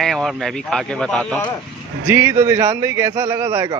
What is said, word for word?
और मैं भी खा के बताता हूँ जी। तो निशान भाई कैसा लगा जाएगा?